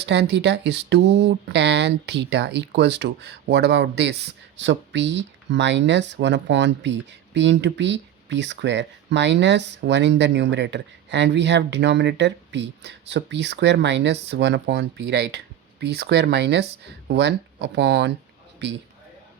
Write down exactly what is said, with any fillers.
tan theta is two tan theta equals to, what about this? So P minus one upon P, P into P, P square, minus one in the numerator, and we have denominator P. So P square minus one upon P, right? P square minus one upon P.